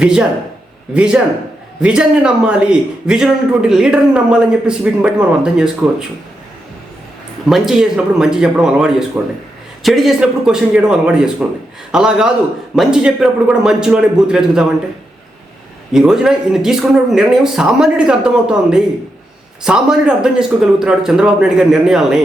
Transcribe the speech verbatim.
Vision vision విజన్ని నమ్మాలి, vision ఉన్నటువంటి లీడర్ని నమ్మాలని చెప్పేసి వీటిని బట్టి మనం అర్థం చేసుకోవచ్చు. మంచి చేసినప్పుడు మంచి చెప్పడం అలవాటు చేసుకోండి, చెడు చేసినప్పుడు క్వశ్చన్ చేయడం అలవాటు చేసుకోండి. అలా కాదు మంచి చెప్పినప్పుడు కూడా మంచిలోనే బూతులు ఎదుగుతామంటే ఈ రోజున ఈయన తీసుకున్నటువంటి నిర్ణయం సామాన్యుడికి అర్థమవుతోంది. సామాన్యుడు అర్థం చేసుకోగలుగుతున్నాడు చంద్రబాబు నాయుడు గారి నిర్ణయాలని.